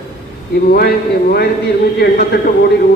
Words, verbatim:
ഈ മൂവായിരത്തി ഈ മൂവായിരത്തി ഇരുന്നൂറ്റി എൺപത്തെട്ട് കോടി രൂപ